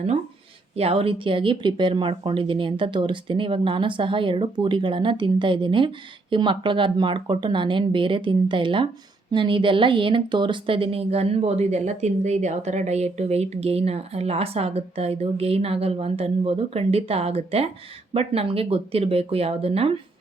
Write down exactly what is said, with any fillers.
ನಾನು ಯಾವ ರೀತಿಯಾಗಿ ಪ್ರಿಪೇರ್ ಮಾಡ್ಕೊಂಡಿದ್ದೀನಿ ಅಂತ ತೋರಿಸ್ತೀನಿ. ಇವಾಗ ನಾನು ಸಹ ಎರಡು ಪೂರಿಗಳನ್ನು ತಿಂತಾಯಿದ್ದೀನಿ. ಈಗ ಮಕ್ಳಿಗೆ ಅದು ಮಾಡಿಕೊಟ್ಟು ನಾನೇನು ಬೇರೆ ತಿಂತಾಯಿಲ್ಲ. ನಾನು ಇದೆಲ್ಲ ಏನಕ್ಕೆ ತೋರಿಸ್ತಾ ಇದ್ದೀನಿ ಈಗ ಅನ್ಬೋದು, ಇದೆಲ್ಲ ತಿಂದರೆ ಇದು ಯಾವ ಥರ ಡಯೆಟು, ವೆಯ್ಟ್ ಗೇಯ್ನ್ ಲಾಸ್ ಆಗುತ್ತಾ, ಇದು ಗೇಯ್ನ್ ಆಗಲ್ವಾ ಅಂತ ಅನ್ಬೋದು. ಖಂಡಿತ ಆಗುತ್ತೆ, ಬಟ್ ನಮಗೆ ಗೊತ್ತಿರಬೇಕು ಯಾವುದನ್ನು